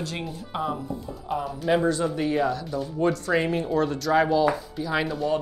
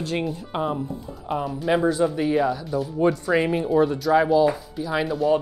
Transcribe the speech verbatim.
Um, um, members of the, uh, the wood framing or the drywall behind the wall